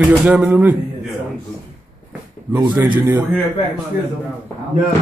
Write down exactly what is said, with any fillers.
You're jamming to me? Yeah. Lowe's engineer. Yeah.